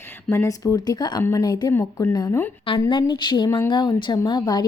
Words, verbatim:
మనస్ఫూర్తిగా అమ్మనైతే మొక్కున్నాను. అందరినీ క్షేమంగా ఉంచమ్మా, వారి